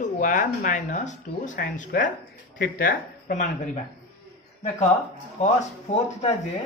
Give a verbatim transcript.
One minus two sine square theta प्रमाण करवा। देख cos फोर थीटा जे